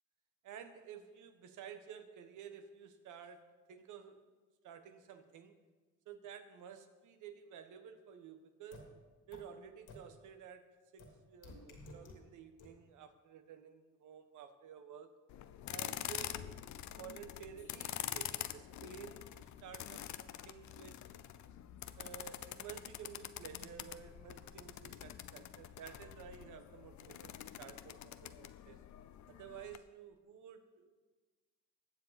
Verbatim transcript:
And if you, besides your career, if you start think of starting something, so that must be really valuable for you, because you're already exhausted at six uh, o'clock in the evening after returning home after your work, and uh, voluntarily taking the space to start on something which uh, it must be giving you pleasure, or it must be giving you satisfaction. That is why you have the motivation to start something like this. Otherwise, you who would